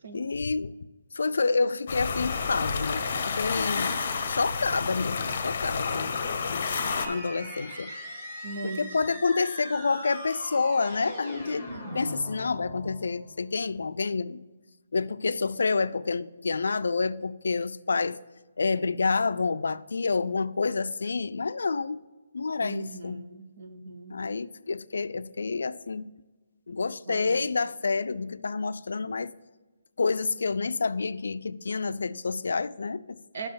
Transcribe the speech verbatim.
Sim. E foi, foi, eu fiquei assim, pasma. Fiquei chocada mesmo, chocada na adolescência. Porque Muito. pode acontecer com qualquer pessoa, né? A gente pensa assim, não, vai acontecer com sei quem, com alguém, é porque sofreu, é porque não tinha nada, ou é porque os pais eh, brigavam, ou batiam, alguma coisa assim, mas não, não era isso. Uhum, uhum. Aí fiquei, fiquei- eu fiquei assim, gostei Olha. da série, do que estava mostrando, mas coisas que eu nem sabia que, que tinha nas redes sociais, né? É